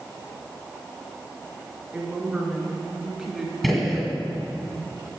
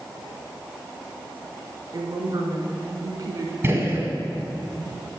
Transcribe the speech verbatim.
A Rover repeated.